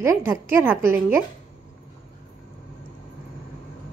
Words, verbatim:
ढक के रख लेंगे।